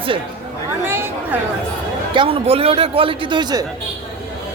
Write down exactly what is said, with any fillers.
অনেক ভালো। কেমন বলিউডের কোয়ালিটি তো হয়েছে?